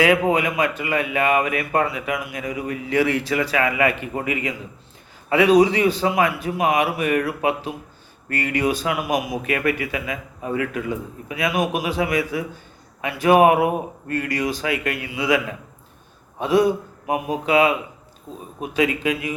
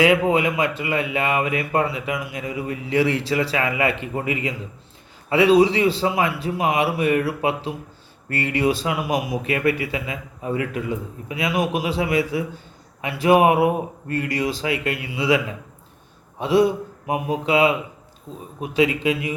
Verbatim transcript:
അതേപോലെ മറ്റുള്ള എല്ലാവരെയും പറഞ്ഞിട്ടാണ് ഇങ്ങനെ ഒരു വലിയ റീച്ചുള്ള ചാനലാക്കിക്കൊണ്ടിരിക്കുന്നത്. അതായത് ഒരു ദിവസം അഞ്ചും ആറും ഏഴും പത്തും വീഡിയോസാണ് മമ്മൂക്കയെ പറ്റി തന്നെ അവരിട്ടുള്ളത്. ഇപ്പം ഞാൻ നോക്കുന്ന സമയത്ത് അഞ്ചോ ആറോ വീഡിയോസായി കഴിഞ്ഞ് ഇന്ന് തന്നെ. അത് മമ്മൂക്ക കുത്തരിക്കഞ്ഞ്